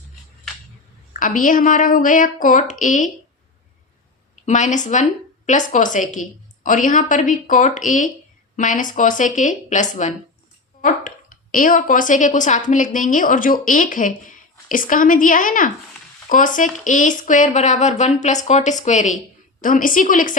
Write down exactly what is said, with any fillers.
अब ये हमारा हो गया cot A minus one plus cosec ए, और यहाँ पर भी cot A minus cosec A plus one. Cot A और कॉसेक ए को साथ में लिख देंगे, और जो एक है इसका हमें दिया है ना कॉसेक ए स्क्वायर बराबर वन प्लस कॉट स्क्वायर ए, तो हम इसी को लिख सकते